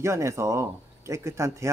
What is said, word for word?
이견에서 깨끗한 대화